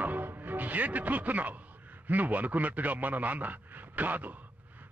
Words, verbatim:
ఏంటి చూస్తున్నావు? నువ్వు అనుకున్నట్టుగా మన నాన్న కాదు,